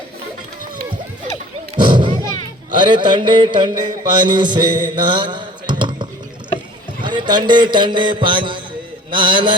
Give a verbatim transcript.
अरे ठंडे ठंडे पानी से नहाना, अरे ठंडे ठंडे पानी से नहाना